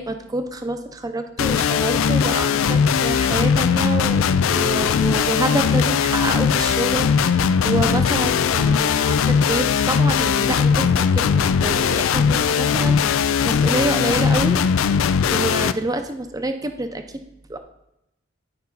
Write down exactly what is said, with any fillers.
كنت خلاص اتخرجت واشتغلت وبقى عندك حياة تانية والهدف ده بتحققه في الشغل ومثلا في البيت طبعا لا مسؤولية قليلة قوي ودلوقتي المسؤولية كبرت أكيد